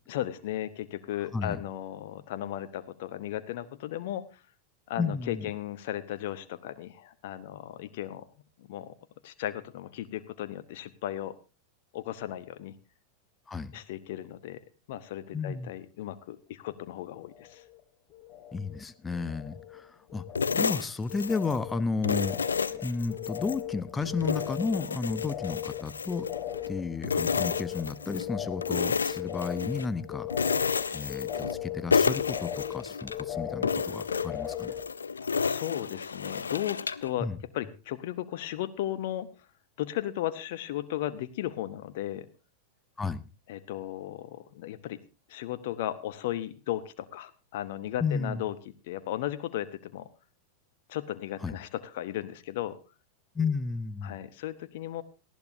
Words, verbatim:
そうですね、結局、あはい。の、頼まれたことが苦手なことでも、あうの、経ん。験された上司とかに、あの、意見をもうちっちゃいことでも聞いていくことによって失敗を起こさないようにはい。していけるので、まあ、それで大うん。体うまくいくことの方が多いです。いいですね。あ、ではそれでは、あの、うんと同期の会社の中の、あの、同期の方とっていう、あの、コミュニケーションだったり、その仕事をする場合に何か、ええ、気をつけてらっしゃることとか、そのコツみたいなことがありますかね？そうですね。同期とはうん。やっぱり極力こう仕事のどっちかというと私は仕事ができる方なので、はい。えっと、やっぱり仕事が遅い同期とか、あの苦手なうん。同期ってやっぱ同じことをやってても、ちょっと苦手なはい。人とかいるんですけど、うん。はい、そういう時にも